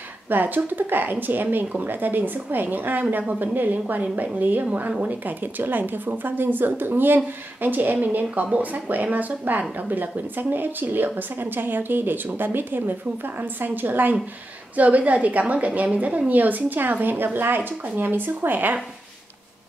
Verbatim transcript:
Và chúc cho tất cả anh chị em mình cùng đại gia đình sức khỏe. Những ai mà đang có vấn đề liên quan đến bệnh lý và muốn ăn uống để cải thiện chữa lành theo phương pháp dinh dưỡng tự nhiên, anh chị em mình nên có bộ sách của Emma xuất bản, đặc biệt là quyển sách nước ép trị liệu và sách ăn chay healthy để chúng ta biết thêm về phương pháp ăn xanh chữa lành. Rồi bây giờ thì cảm ơn cả nhà mình rất là nhiều. Xin chào và hẹn gặp lại. Chúc cả nhà mình sức khỏe.